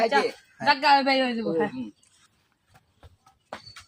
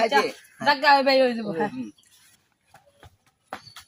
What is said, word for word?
টাকা বের হয়ে দেবো। হ্যাঁ